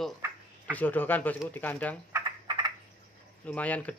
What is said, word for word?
Dijodohkan bosku di kandang lumayan gede.